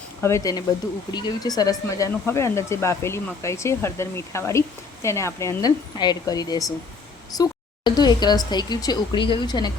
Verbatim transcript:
હવે તેને બધું ઉકળી ગયું છે સરસ મજાનું। હવે અંદર જે બાફેલી મકાઈ છે હળદર મીઠાવાળી તેને આપણે અંદર એડ કરી દઈશું। શું બધું એક રસ થઈ ગયું છે, ઉકળી ગયું છે અને